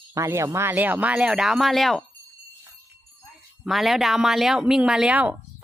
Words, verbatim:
มาแล้วมาแล้วมาแล้วดาวมาแล้วมาแล้วดาวมาแล้วมิ่งมาแล้ว